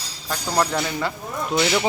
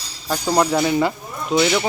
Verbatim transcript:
Customer জানেন না। তো এরকম